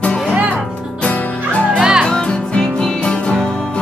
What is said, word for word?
(no speech)